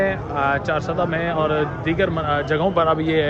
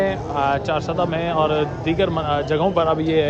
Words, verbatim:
चारसदा में और दीगर जगहों पर अब ये